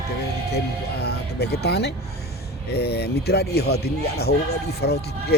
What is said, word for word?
te te te beketane e mitragi ho din ya ho di faroti